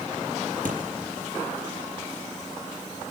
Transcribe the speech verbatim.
(no speech)